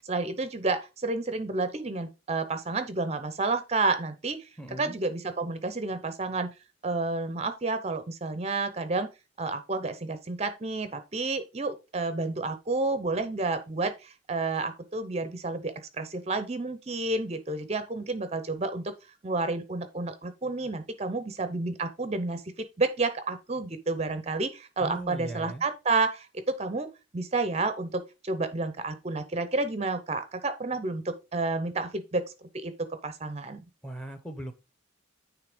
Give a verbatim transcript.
Selain itu juga sering-sering berlatih dengan, eee, pasangan juga nggak masalah, Kak. Nanti Kakak Mhm. juga bisa komunikasi dengan pasangan, eee, "Maaf ya kalau misalnya kadang, eee, aku agak singkat-singkat nih, tapi yuk, eee, bantu aku boleh nggak buat, eee, aku tuh biar bisa lebih ekspresif lagi mungkin," gitu. Jadi aku mungkin bakal coba untuk ngeluarin unek-unek aku nih, nanti kamu bisa bimbing aku dan ngasih feedback ya ke aku gitu. Barangkali kalau aku Oh, ada salah iya. kata, itu kamu bisa ya untuk coba bilang ke aku. Nah, kira-kira gimana, Kak? Kakak pernah belum untuk, eee, minta feedback seperti itu ke pasangan? Wah, aku belum